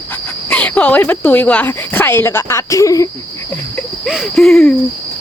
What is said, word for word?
พอไว้ประตูดีกว่าไข่แล้วก็อัด